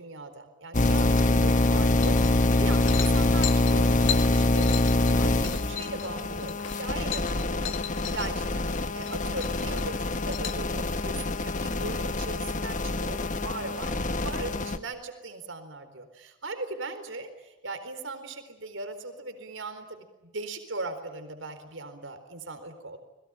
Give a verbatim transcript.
dünyada. Yani bir anda insanlar şeyle bağlı. Yani atıyorum içerisinden çıktı. Mağara var. Mağaranın içinden çıktı insanlar diyor. Halbuki bence ya insan bir şekilde yaratıldı ve dünyanın tabii değişik coğrafyalarında belki bir anda insan ırkı oldu.